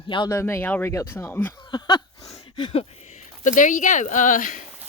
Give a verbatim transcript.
Y'all know me, I'll rig up something. But there you go. Uh,